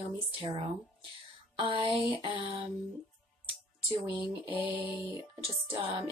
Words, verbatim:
Naomi's Tarot. I am doing a just um,